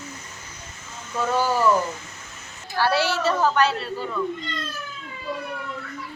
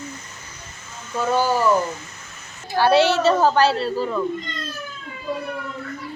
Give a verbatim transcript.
গরম, আর এই দেখো বাইরের গরম।